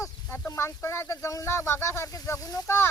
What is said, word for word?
आता माणसं नाही तर जंगला वाघासारखे जगू नका.